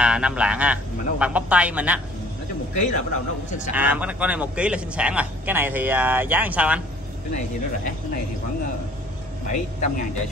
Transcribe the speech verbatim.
À, năm lạng ha, nó... bằng bắp tay mình á. Nói cho một ký là bắt đầu nó cũng sinh sản. À, con này một ký là sinh sản rồi. Cái này thì uh, giá làm sao anh? Cái này thì nó rẻ, cái này thì khoảng uh, bảy trăm ngàn trở